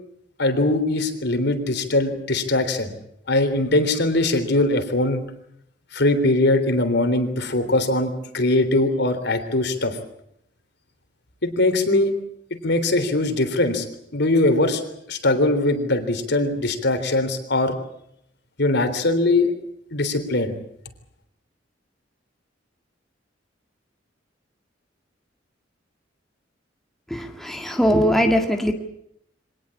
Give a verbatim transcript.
I do is limit digital distraction. I intentionally schedule a phone free period in the morning to focus on creative or active stuff. It makes me it makes a huge difference. Do you ever s- struggle with the digital distractions or you naturally disciplined? Oh, I definitely